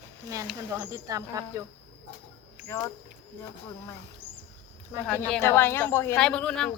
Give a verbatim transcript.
แม่นเพิ่นบอกให้ติดตามครับอยู่เดี๋ยวเดี๋ยวฝึกใหม่แต่ว่ายังบ่เห็นใครบ่รู้นำ